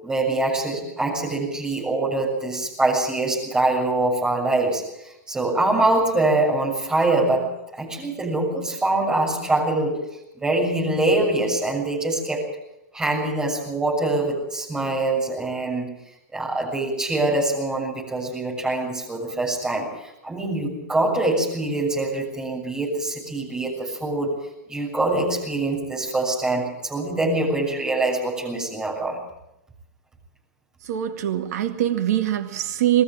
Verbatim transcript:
where we acci- accidentally ordered the spiciest gyro of our lives. So our mouths were on fire, but actually the locals found our struggle very hilarious, and they just kept handing us water with smiles, and uh, they cheered us on because we were trying this for the first time. I mean, you got to experience everything, be it the city, be it the food. You got to experience this firsthand. It's only then you're going to realize what you're missing out on. So true. I think we have seen